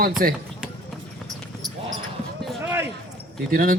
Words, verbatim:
Titira ng